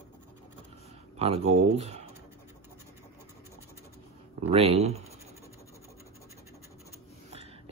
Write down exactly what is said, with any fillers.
Pot of gold. Ring.